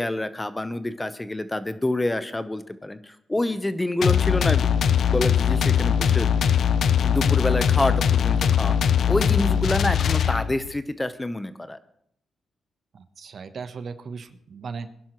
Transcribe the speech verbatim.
খেয়াল রাখা বা নদীর কাছে গেলে তাদের দৌড়ে আসা বলতে পারেন। ওই যে দিনগুলো ছিল না বলা যায় যে সেখানে বসে দুপুরবেলায় খাওয়াটা পর্যন্ত খাওয়া। ওই জিনিসগুলা না এখনো তাদের স্মৃতিটা আসলে মনে করায়। আচ্ছা, এটা আসলে খুবই সু মানে